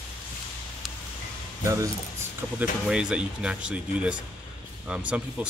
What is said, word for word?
Now there's a couple different ways that you can actually do this. Um, some people